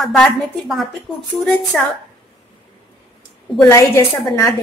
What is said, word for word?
और बाद में फिर वहां पे खूबसूरत सा गोलाई जैसा बना दे।